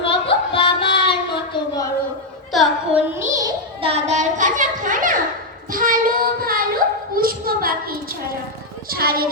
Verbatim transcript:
হব বাবার মতো বড়। তখন নিয়ে দাদার কাছে খানা, ভালো ভালো পুষ্প পাখির ছানা।